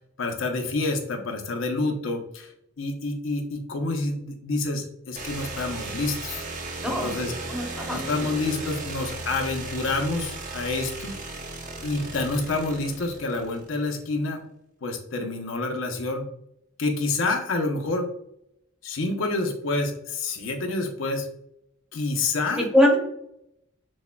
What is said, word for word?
para estar de fiesta, para estar de luto, y y y y cómo dici dices: "Es que no estábamos listos". No, Entonces, no no estaba. estamos listos, nos aventuramos a esto, y tan no estábamos listos que a la vuelta de la esquina, pues, terminó la relación, que quizá, a lo mejor, cinco años después, siete años después, ¿Y quizá cuán?